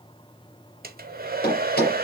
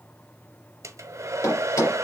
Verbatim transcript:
(no speech)